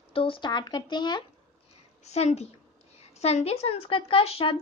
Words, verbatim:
तो स्टार्ट करते हैं। संधि। संधि संस्कृत का शब्द